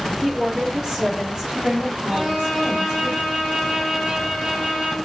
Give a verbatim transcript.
He ordered his servants to bring the tied skins with